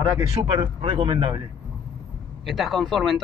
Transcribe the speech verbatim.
La verdad que es súper recomendable. ¿Estás conforme entonces?